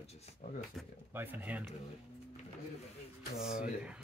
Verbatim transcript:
Just, I'll go see it. Life in hand. Uh,